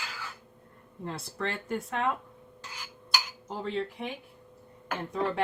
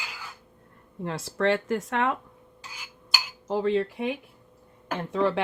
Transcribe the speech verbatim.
You're going to spread this out over your cake and throw it back.